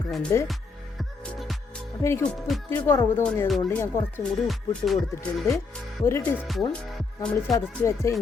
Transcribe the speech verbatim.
കൊടുക്കുന്നുണ്ട്. അപ്പോൾ എനിക്ക് ഉപ്പ് ഇത്തിരി കുറവ് തോന്നിയതുകൊണ്ട് ഞാൻ കുറച്ചും കൂടി ഉപ്പിട്ട് കൊടുത്തിട്ടുണ്ട്. ഒരു ടീസ്പൂൺ നമ്മൾ ചതച്ച് വെച്ച